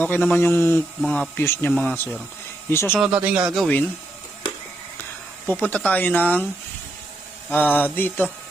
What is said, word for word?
Okay naman yung mga fuse niya mga sir. Yung susunod natin gagawin, pupunta tayo ng uh, dito